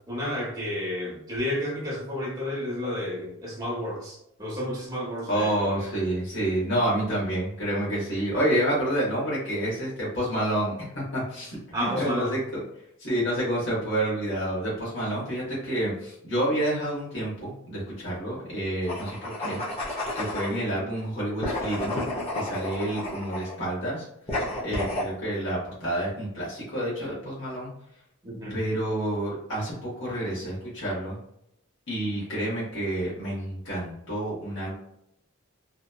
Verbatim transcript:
Una que yo diría que es mi canción favorita de él es la de Small Words. Me gusta mucho Small Words de él. Oh, sí, sí. No, a mí también, créeme que sí. Oye, yo me acuerdo del nombre que es este Post Malone. Ah, Post No Malone. sé, co- sí, no sé cómo se me puede haber olvidado de Post Malone. Fíjate que yo había dejado un tiempo de escucharlo, eh, no sé por qué, que fue en el álbum Hollywood Bleeding, que sale él como de espaldas. Eh, creo que la portada es un clásico, de hecho, de Post Malone. Ujú. Pero hace poco regresé a escucharlo y créeme que me encantó una